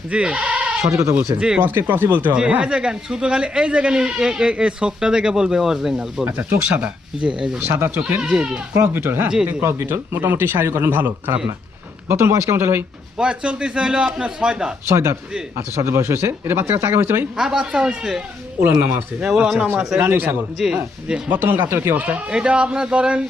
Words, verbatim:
জি সঠিক কথা বলছেন, ক্রসকে ক্রসই বলতে হবে। হ্যাঁ এই দেখেন শুধু খালি এই জায়গায় এই এই চোখটা দেখে বলবে অরিজিনাল বলবে। আচ্ছা চোখ সাদা, জি এই যে সাদা চোখের, জি জি ক্রস বিটল। হ্যাঁ ক্রস বিটল মোটামুটি শারীরিক গঠন ভালো, খারাপ না। বর্তমান বয়স কেমন চলে ভাই? বয়স চলতেছে হলো আপনার ছয় দাঁত। ছয় দাঁত, আচ্ছা ছয় দাঁত বয়স হয়েছে। এটা বাচ্চা কাচ্চা আগে হয়েছে ভাই? হ্যাঁ বাচ্চা হয়েছে, ওলার নাম আছে। হ্যাঁ ওলার নাম আছে, রানী ছাগল। জি জি। বর্তমান গাবটার কি অবস্থা? এটা আপনার ধরেন